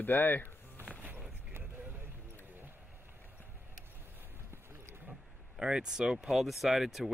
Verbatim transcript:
Good day. Alright, so Paul decided to